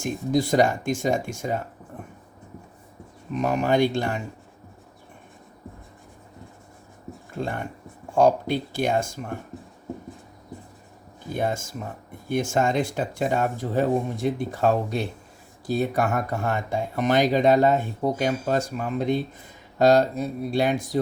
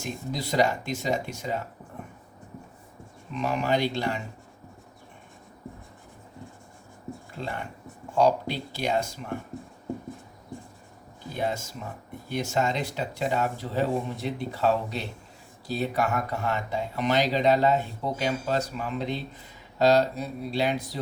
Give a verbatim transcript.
दूसरा तीसरा तीसरा ममारी ग्लैंड ग्लैंड ऑप्टिक कियास्मा कियास्मा ये सारे स्ट्रक्चर आप जो है वो मुझे दिखाओगे कि ये कहाँ कहाँ आता है। अमाइगडाला, हिपोकैम्पस, मामरी ग्लैंड्स जो